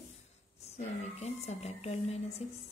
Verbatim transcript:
So we can subtract twelve minus six.